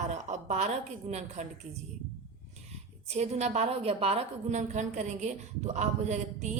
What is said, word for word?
बारह। अब बारह के गुणनखंड कीजिए, छः दूना बारह हो गया, बारह का गुणनखंड करेंगे तो आप हो जाएगा तीन